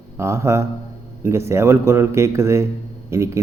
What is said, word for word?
ஆஹா, இங்கே சேவல் குரல் கேட்குது. இன்னைக்கு